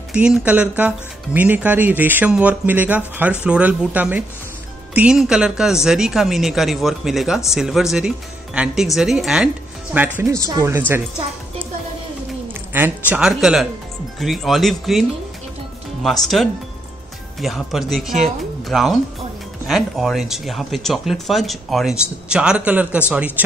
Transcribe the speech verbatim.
तीन कलर का मीनाकारी रेशम वर्क मिलेगा हर फ्लोरल बूटा में, तीन कलर का जरी का मीनाकारी वर्क मिलेगा, silver zari, antique zari and matte finish golden zari, and चार colour green, olive green, mustard, यहाँ पर देखिए ब्राउन एंड ऑरेंज, यहाँ पे चॉकलेट फज, ऑरेंज, तो चार कलर का सॉरी